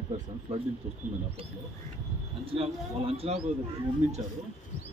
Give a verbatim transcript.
Percent flood ఇంత వస్తుందని అప్పట్లో అంచనా వాళ్ళు అంచనా పంపించారు.